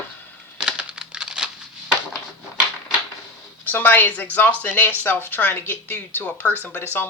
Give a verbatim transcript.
Somebody is exhausting themselves trying to get through to a person, but it's almost